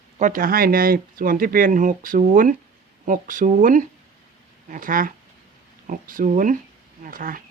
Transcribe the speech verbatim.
ก็จะให้ในส่วนที่เป็นหกศูนย์หกศูนย์นะคะหกศูนย์นะคะ